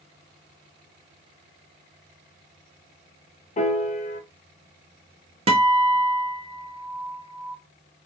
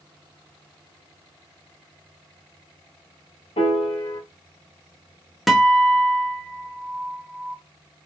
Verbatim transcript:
(no speech)